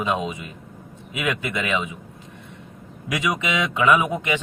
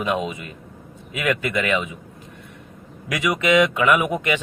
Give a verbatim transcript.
ના હોવું જોઈએ, એ વ્યક્તિ ઘરે આવજો. બીજું કે ઘણા લોકો કહે છે